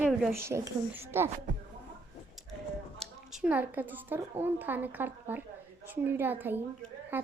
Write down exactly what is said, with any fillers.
video çekiyormuş da. Şimdi arkadaşlar on tane kart var. Şimdi bir atayım. Ha